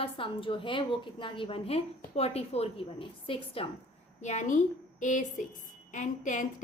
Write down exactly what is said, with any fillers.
सम जो है वो कितना गिवन है, फोर्टी फोर गिवन है, सिक्स टर्म यानी ए सिक्स एंड टेंथ